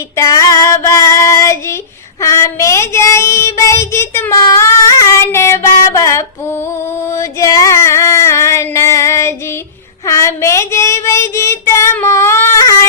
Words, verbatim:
बाजी हमें जई बैजित मान बाबा पूजन जी हमें जई बैजित मोहन